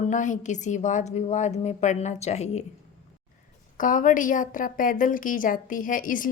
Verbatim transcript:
ना ही किसी वाद विवाद में पड़ना चाहिए। कांवड़ यात्रा पैदल की जाती है, इसलिए